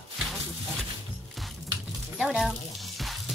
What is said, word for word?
Dodo.